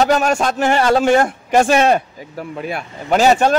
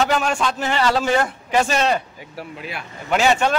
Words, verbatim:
यहाँ पे हमारे साथ में है आलम भैया, कैसे हैं? एकदम बढ़िया बढ़िया चल रहा है।